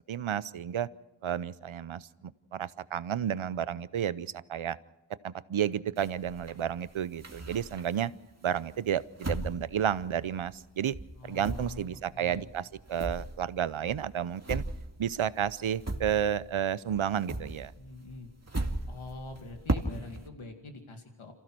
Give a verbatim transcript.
seperti Mas, sehingga kalau misalnya Mas me merasa kangen dengan barang itu ya bisa kayak ke tempat dia gitu kan ya dan ngelihat barang itu gitu. Jadi seenggaknya barang itu tidak tidak benar-benar hilang dari Mas. Jadi tergantung sih bisa kayak dikasih ke keluarga lain atau mungkin bisa kasih ke, eee, sumbangan gitu ya. Mhm mhm. Oh, berarti barang itu baiknya dikasih ke